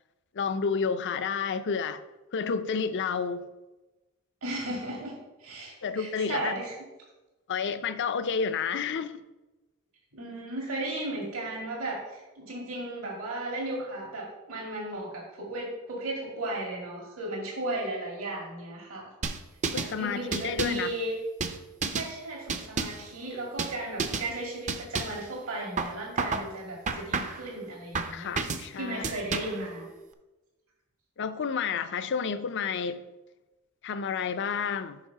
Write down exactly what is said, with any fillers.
ลองดูโยคะได้เผื่อเผื่อถูกจริตเราเผื่อถูกจริตแล้วแบบค่ะเอ้ยมันก็โอเคอยู่นะ อืมเคยได้ยินเหมือนกันว่าแบบจริงๆแบบว่าเล่นโยคะแบบมันมันเหมาะกับทุกเวททุกเพศทุกวัยเลยเนาะคือมันช่วยหลายๆอย่างเนี้ยค่ะฝึกสมาธิมันมีถึงจะดีได้ด้วยนะใช่ใช่ฝึกสมาธิแล้วก็การแบบการใช้ชีวิตประจำวันทั่วไปเนี่ยร่างกายมันจะแบบจะดีขึ้นอะไรอย่างนี้ค่ะใช่ที่ไม่เคยได้ยินมา แล้วคุณหมายล่ะคะช่วงนี้คุณหมายทำอะไรบ้าง